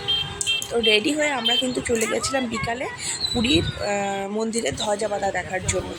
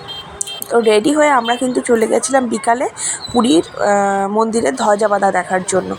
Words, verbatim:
তো রেডি হয়ে আমরা কিন্তু চলে গেছিলাম বিকালে পুরীর মন্দিরে ধ্বজা বাঁধা দেখার জন্য।